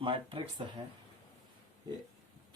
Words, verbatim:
matrix है, ये